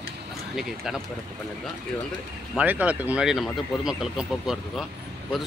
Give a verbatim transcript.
இன்றைக்கி கணப்பெடுப்பு பண்ணியிருக்கோம். இது வந்து மழைக்காலத்துக்கு முன்னாடி நம்ம வந்து பொதுமக்களுக்கும் போக்குவரத்துக்கும் பொது